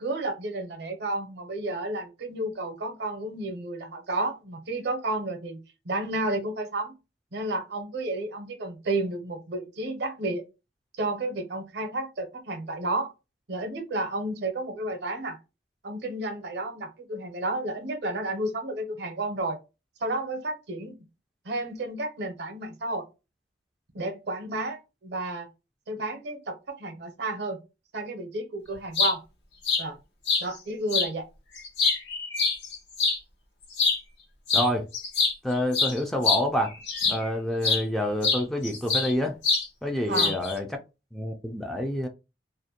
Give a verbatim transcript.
Cứ lập gia đình là đẻ con, mà bây giờ là cái nhu cầu có con của nhiều người là họ có, mà khi có con rồi thì đằng nào thì cũng phải sống. Nên là ông cứ vậy đi, ông chỉ cần tìm được một vị trí đắc địa cho cái việc ông khai thác từ khách hàng tại đó, là ít nhất là ông sẽ có một cái bài toán là ông kinh doanh tại đó, ông đặt cái cửa hàng tại đó, là ít nhất là nó đã nuôi sống được cái cửa hàng của ông rồi. Sau đó ông mới phát triển thêm trên các nền tảng mạng xã hội để quảng bá và sẽ bán đến tập khách hàng ở xa hơn, xa cái vị trí của cửa hàng của ông. Rồi, đó, ý vừa là vậy. Rồi, tôi, tôi hiểu sơ bộ á bà. À, giờ tôi có việc tôi phải đi á. Có gì à. Chắc để